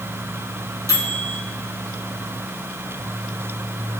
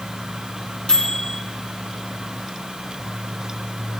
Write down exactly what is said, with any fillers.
(no speech)